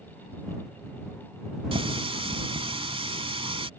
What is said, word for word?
(no speech)